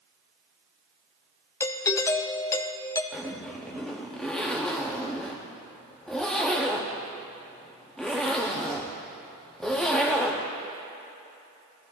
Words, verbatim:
(no speech)